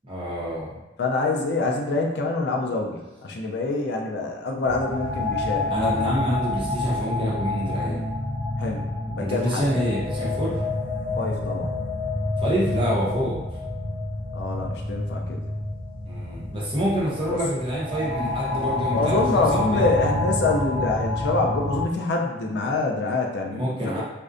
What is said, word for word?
اه. فانا عايز ايه، عايز نراهن كمان ونلعبه زوجي عشان يبقى ايه يعني بقى اكبر عدد ممكن بيشارك. انا ابن عمي عنده بلاي ستيشن فممكن اخد منه تراهن. حلو، يبقى انت كده بلاي ستيشن اتحقق. ايه؟ بلاي ستيشن فور؟ فايف طبعا. فايف؟ لا هو فور. اه لا مش هتنفع كده. مم. بس ممكن نتصرف لك بس بتلعين فايف من حد برضه يمتلك اظن خمسة اظن مليون. احنا نسال الشباب على الجروب، اظن في حد معاه دراعات يعني ممكن ممكن.